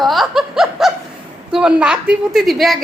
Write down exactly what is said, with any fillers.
তোমার নাতি পুতি দিবে